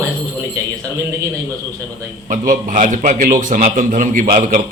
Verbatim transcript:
महसूस होनी चाहिए, शर्मिंदगी नहीं महसूस है। बताइए। मतलब भाजपा के लोग सनातन धर्म की बात करते